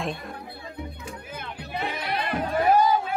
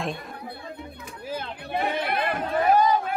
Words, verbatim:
आहे।